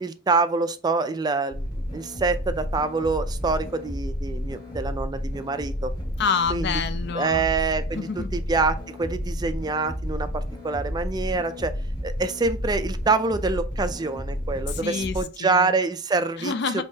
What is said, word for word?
Il tavolo sto il mhmm, il set da tavolo storico di di mio della nonna di mio marito. Ah, Quindi bello. eh, quindi tutti i piatti, quelli disegnati in una particolare maniera, ceh è è sempre il tavolo dell'occasione quello, dove Sì, sì. sfoggiare il servizio